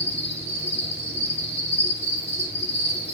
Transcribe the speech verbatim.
(no speech)